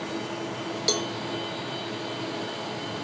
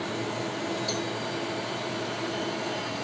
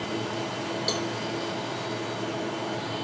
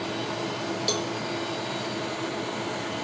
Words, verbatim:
(no speech)